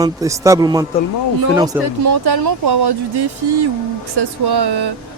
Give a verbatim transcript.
Est stable mentalement ou non, financièrement? Peut-être mentalement pour avoir du défi ou que ça soit euh,